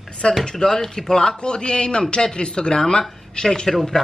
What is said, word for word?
Sada ću dodati polako, ovdje imam četiristo grama šećera u prašku.